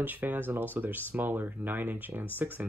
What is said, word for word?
inch fans, and also their smaller nine inch and six inch